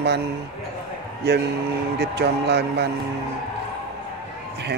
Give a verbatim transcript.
ban យើង រៀបចំឡើងបាន